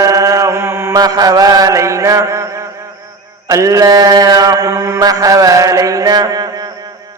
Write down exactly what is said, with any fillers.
اللهم حوالينا اللهم حوالينا